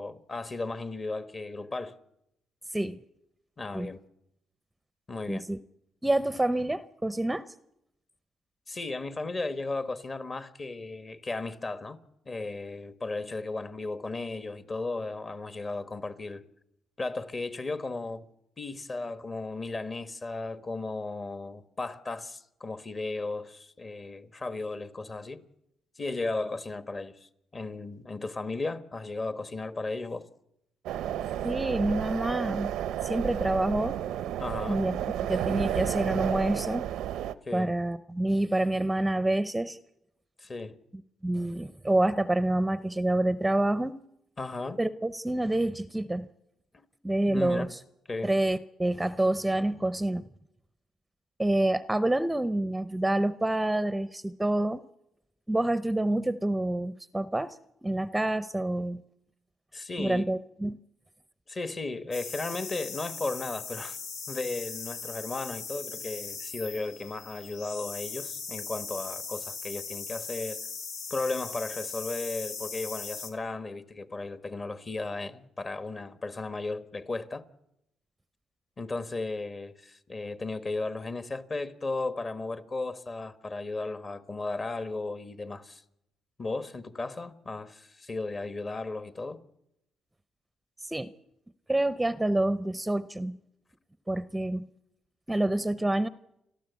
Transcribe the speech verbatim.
ha sido más individual que grupal. Sí. Ah, Sí, bien, muy sí, bien. sí. ¿Y a tu familia cocinas? Sí, a mi familia he llegado a cocinar más que, que amistad, ¿no? Eh, por el hecho de que, bueno, vivo con ellos y todo, eh, hemos llegado a compartir platos que he hecho yo como pizza, como milanesa, como pastas, como fideos, eh, ravioles, cosas así. Sí, he llegado a cocinar para ellos. ¿En, en tu familia has llegado a cocinar para ellos vos? Sí, mi mamá siempre trabajó y Ajá, así que tenía que hacer el almuerzo sí, para mí y para mi hermana a veces, sí, y- o hasta para mi mamá que llegaba de trabajo, ajá. pero cocino desde chiquita, desde Mira, los qué bien. trece, catorce años cocino. Eh, hablando en ayudar a los padres y todo, ¿vos ayudas mucho a tus papás en la casa o durante el Sí. día? Sí, sí, eh, generalmente no es por nada, pero de nuestros hermanos y todo, creo que he sido yo el que más ha ayudado a ellos en cuanto a cosas que ellos tienen que hacer, problemas para resolver, porque ellos, bueno, ya son grandes y viste que por ahí la tecnología eh, para una persona mayor le cuesta. Entonces, eh, he tenido que ayudarlos en ese aspecto, para mover cosas, para ayudarlos a acomodar algo y demás. ¿Vos, en tu casa, has sido de ayudarlos y todo? Sí, creo que hasta los dieciocho, porque a los dieciocho años